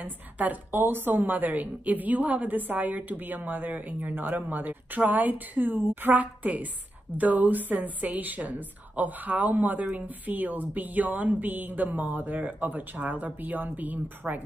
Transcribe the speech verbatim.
that's also mothering. If you have a desire to be a mother and you're not a mother, try to practice those sensations of how mothering feels beyond being the mother of a child or beyond being pregnant.